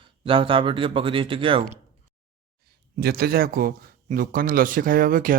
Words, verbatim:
ଯାହା ତା' ପାଇଁ ଟିକେ ପକେଇ ଦେଇଛି ଟିକେ ଆଉ। ଯେତେ ଯାହା କୁହ ଦୋକାନରେ ଲସି ଖାଇବା ଅପେକ୍ଷା